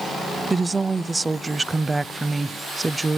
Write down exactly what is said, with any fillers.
"It is only the soldiers come back for me," said Julia.